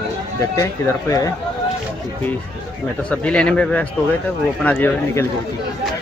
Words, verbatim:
देखते हैं किधर पे है, क्योंकि मैं तो सब्जी लेने में व्यस्त हो गए थे, वो अपना जो है निकल गई थी।